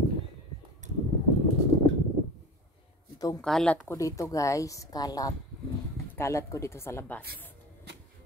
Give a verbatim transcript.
Itong kalat ko dito guys, kalat. Kalat ko dito sa labas.